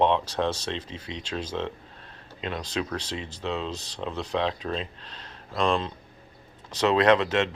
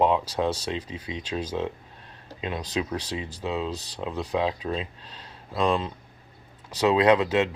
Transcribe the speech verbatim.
box has safety features that, you know, supersedes those of the factory. Um, so we have a dead